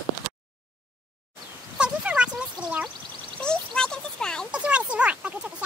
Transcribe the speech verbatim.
Thank you for watching this video. Please like and subscribe if you want to see more like we took a shower.